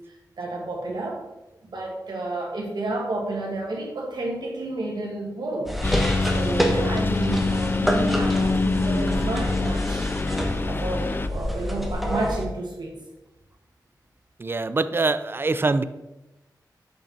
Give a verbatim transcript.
that are popular. But uh, if they are popular, they are very authentically made in home. So I really am not uh, you know, much into sweets. Yeah, but uh, if I'm